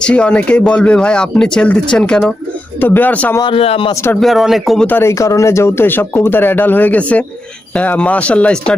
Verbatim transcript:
অনেকেই বলবে ভাই আপনি ছেল দিচ্ছেন কেন। তো ভিউয়ার্স আমার মাস্টার পেয়ার অনেক কবুতর এই কারণে, যেহেতু এইসব কবুতর অ্যাডাল্ট হয়ে গেছে মাশাআল্লাহ স্টার্ট